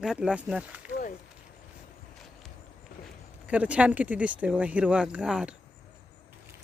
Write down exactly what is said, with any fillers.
घातला असणार. खरं छान किती दिसतोय बघा, हिरवा गार.